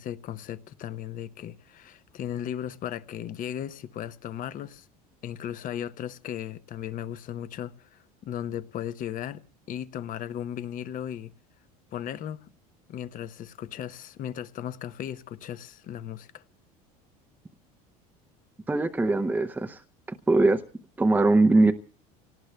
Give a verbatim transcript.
ese concepto también de que tienen libros para que llegues y puedas tomarlos. E incluso hay otros que también me gustan mucho donde puedes llegar y tomar algún vinilo y ponerlo mientras escuchas, mientras tomas café y escuchas la música. Sabía que habían de esas, que podías tomar un vinil